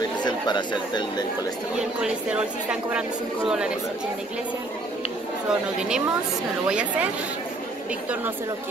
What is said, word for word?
Es el para hacerte el del colesterol. Y el colesterol sí están cobrando cinco dólares aquí en la iglesia. So, nos vinimos, me lo voy a hacer. Víctor no se lo quiere.